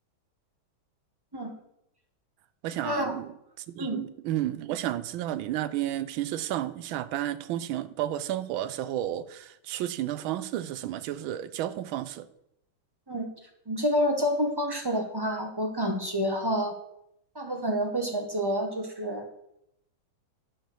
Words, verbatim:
我想那知，嗯。嗯，我想知道你那边平时上下班、通勤，包括生活时候出行的方式是什么？就是交通方式。嗯，我们这边儿的交通方式的话，我感觉哈，大部分人会选择就是